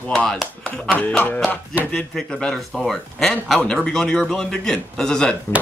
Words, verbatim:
was. Yeah. You did pick the better store. And I would never be going to Yorba Linda again, as I said.